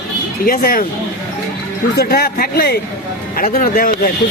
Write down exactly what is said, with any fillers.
ঠিক আছে, খুচরা থাকলে আরেকজনের দেওয়া যায়।